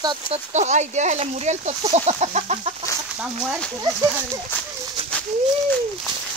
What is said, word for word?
to, to, to. Ay, Dios, se le murió el toto. Está muerto.